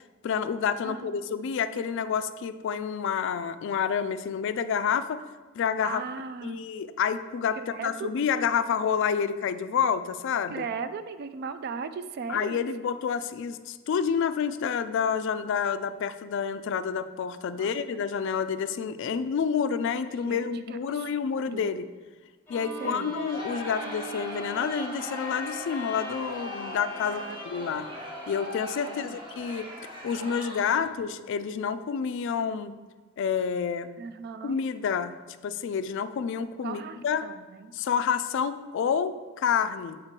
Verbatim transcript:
Para o gato não poder subir, aquele negócio que põe uma, um arame assim no meio da garrafa, para a garrafa. Ah, e aí o gato tentar subir, a garrafa rolar e ele cair de volta, sabe? Credo, amiga, que maldade, sério. Aí ele botou assim, tudinho na frente da, da, da, da perto da entrada da porta dele, da janela dele, assim, no muro, né? Entre o meu muro e o muro dele. E aí, Sim. quando os gatos desceram envenenados, eles desceram lá de cima, lá do, da casa dele lá. E eu tenho certeza que os meus gatos, eles não comiam é, uhum. comida. Tipo assim, eles não comiam comida, só ração ou carne.